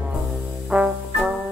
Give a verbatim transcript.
(no speech)